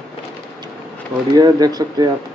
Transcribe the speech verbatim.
और ये देख सकते हैं आप